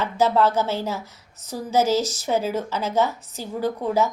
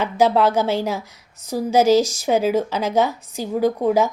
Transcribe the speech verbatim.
అర్ధభాగమైన సుందరేశ్వరుడు అనగా శివుడు కూడా